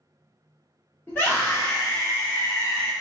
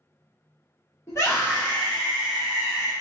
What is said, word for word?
(no speech)